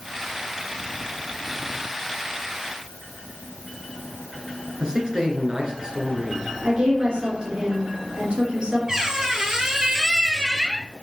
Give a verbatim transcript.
For six days and nights the storm raged. I gave myself to him and took himself...